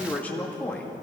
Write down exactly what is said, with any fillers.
the original point.